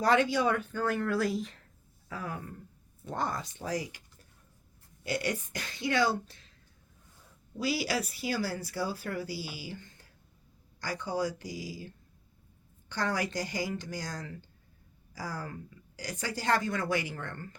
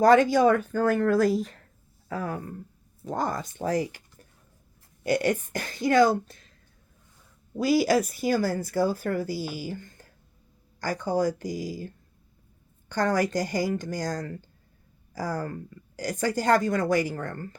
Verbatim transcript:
a lot of y'all are feeling really um, lost. Like, it's, you know, we as humans go through the, I call it the, kind of like the hanged man. Um, it's like they have you in a waiting room.